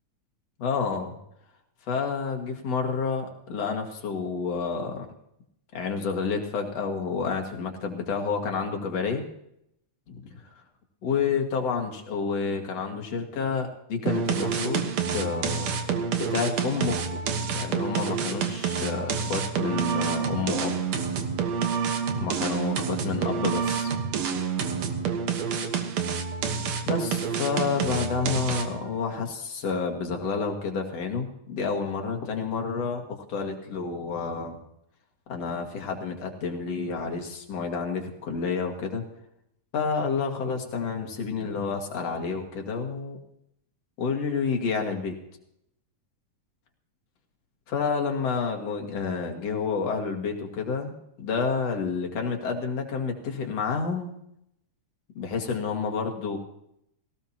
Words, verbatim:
اه. فجي في مرة لقى نفسه آه، عينه زغلت فجأة وهو قاعد في المكتب بتاعه. هو كان عنده كباريه، وطبعا ش... وكان عنده شركة. دي كانت المفروض آه، بتاعت أم أخته. يعني هما ما كانوش آه، إخوات من آه، أم وأب، هما كانوا إخوات من أب بس. بس فبعدها هو حس بزغللة وكده في عينه. دي أول مرة. تاني مرة أخته قالت له آه، أنا في حد متقدم لي عريس مواعيد عندي في الكلية وكده. فقال لها خلاص تمام، سيبيني اللي هو أسأل عليه وكده، وقولي له يجي يعني البيت. فلما جو- آه، جه هو وأهله البيت وكده، ده اللي كان متقدم ده كان متفق معاهم بحيث إن هما برضو